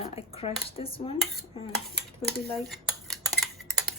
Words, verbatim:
I crushed this one and it will be like